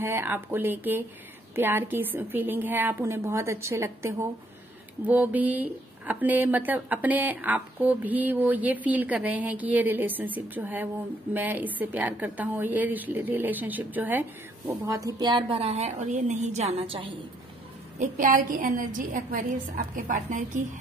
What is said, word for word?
है, आपको लेके प्यार की फीलिंग है, आप उन्हें बहुत अच्छे लगते हो। वो भी अपने मतलब अपने आप को भी वो ये फील कर रहे हैं कि ये रिलेशनशिप जो है वो मैं इससे प्यार करता हूँ, ये रिलेशनशिप जो है वो बहुत ही प्यार भरा है और ये नहीं जाना चाहिए। एक प्यार की एनर्जी एक्वेरियस आपके पार्टनर की